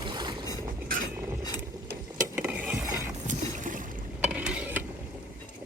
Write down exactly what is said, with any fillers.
(no speech)